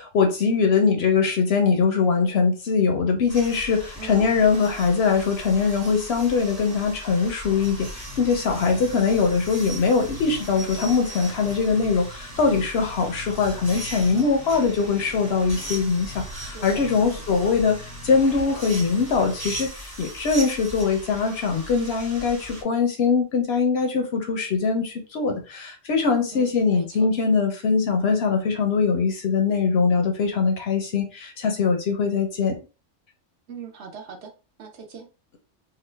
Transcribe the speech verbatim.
我给予了你这个时间，你就是完全自由的。毕竟是成年人和孩子来说，成年人会相对的更加成熟一点，并且小孩子可能有的时候也没有意识到说他目前看的这个内容到底是好是坏，可能潜移默化的就会受到一些影响。而这种所谓的监督和引导，其实也正是作为家长更加应该去关心，更加应该去付出时间去做的。非常谢谢你今天的分享，分享了非常多有意思的内容，聊得非常的开心，下次有机会再见。嗯，好的好的，那再见。